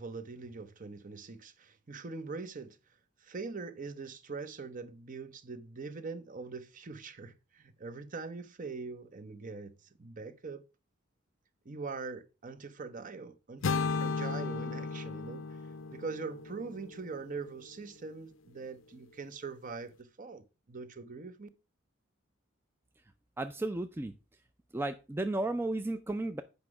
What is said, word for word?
volatility of twenty twenty-six. You should embrace it. Failure is the stressor that builds the dividend of the future. Every time you fail and get back up, you are anti-fragile, anti-fragile in action, you know, because you're proving to your nervous system that you can survive the fall. Don't you agree with me? Absolutely. Like the normal isn't coming back.